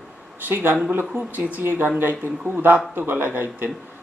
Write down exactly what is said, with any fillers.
সেই গানগুলো খুব চেঁচিয়ে গান গাইতেন, খুব উদাত্ত গলায় গাইতেন।